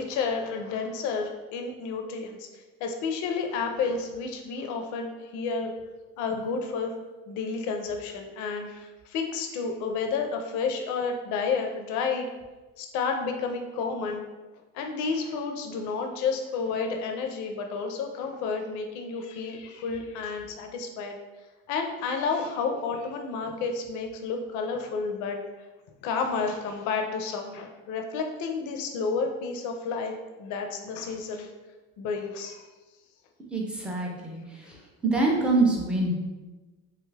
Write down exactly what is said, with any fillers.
richer, denser in nutrients, especially apples, which we often hear are good for daily consumption and fixed to whether a fresh or a dry- dried start becoming common. And these fruits do not just provide energy but also comfort, making you feel full and satisfied. And I love how autumn markets makes look colorful but calmer compared to summer, reflecting the slower pace of life that's the season brings. Exactly. Then comes wind.